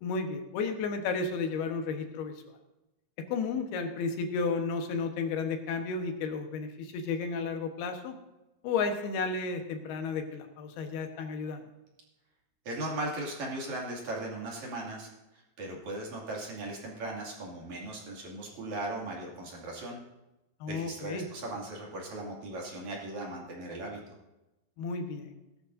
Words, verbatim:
Muy bien, voy a implementar eso de llevar un registro visual. Es común que al principio no se noten grandes cambios y que los beneficios lleguen a largo plazo, o hay señales tempranas de que las pausas ya están ayudando. Es normal que los cambios grandes tarden unas semanas, pero puedes notar señales tempranas como menos tensión muscular o mayor concentración. Ok, Registrar estos avances refuerza la motivación y ayuda a mantener el hábito. muy bien.